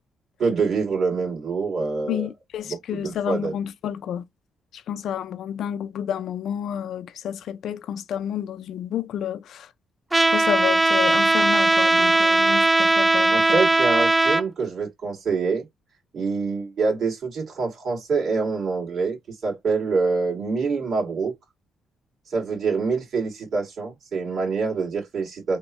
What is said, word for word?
que de vivre le même jour euh, Oui, parce beaucoup que de ça va fois me rendre d'affilée. folle, quoi. Je pense que ça va me rendre dingue au bout d'un moment, euh, que ça se répète constamment dans une boucle. Je pense que ça va être euh, infernal, quoi. Donc, euh, non, je préfère euh, En fait, il y a un film que je vais te conseiller. Il y a des sous-titres en français et en anglais qui s'appelle euh, Mille Mabrouk. Ça veut dire mille félicitations. C'est une manière de dire félicitations